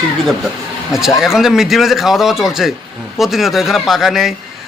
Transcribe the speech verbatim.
শিল্পী দেবদার। আচ্ছা, এখন যে মিড ডে মিলে খাওয়া দাওয়া চলছে প্রতিনিয়ত, এখানে পাকা নেই,